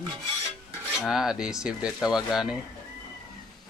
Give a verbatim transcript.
Ah, adhesive de tawagan eh.